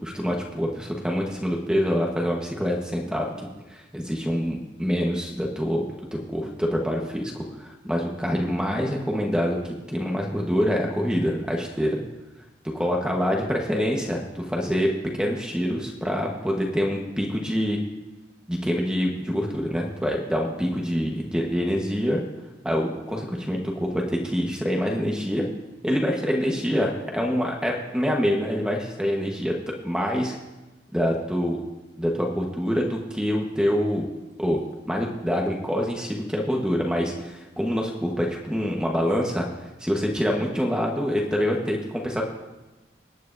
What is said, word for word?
costuma, tipo, a pessoa que está muito acima do peso, ela vai fazer uma bicicleta sentado, que exige um menos da tua, do teu corpo, do teu preparo físico. Mas o cardio mais recomendado, que queima mais gordura, é a corrida, a esteira. Tu coloca lá, de preferência, tu fazer pequenos tiros para poder ter um pico de, de queima de, de gordura, né? Tu vai dar um pico de, de, de energia, aí consequentemente o corpo vai ter que extrair mais energia. Ele vai extrair energia, é uma é meio a meio, né? Ele vai extrair energia mais da, tu, da tua gordura do que o teu, ou mais da glicose em si do que a gordura, mas como o nosso corpo é tipo um, uma balança, se você tira muito de um lado, ele também vai ter que compensar